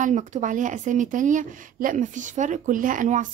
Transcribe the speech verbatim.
مكتوب عليها اسامي تانية، لا مفيش فرق، كلها انواع